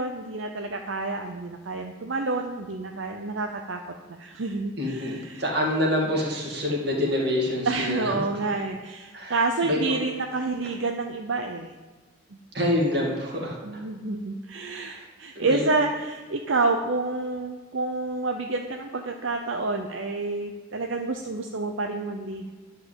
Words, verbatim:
hindi na talaga kaya, hindi na kayang tumalon, hindi na kaya nakakatakot na. Mm, sa ano na lang po sa susunod na generations niyo na lang. Oo nga eh. Kaso hindi Nag rin nakahiligan ng iba eh. Ayun lang po. Eh sa May ikaw kung kung mabigyan ka ng pagkakataon ay talagang gustong-gusto mo pa ring mag-lead?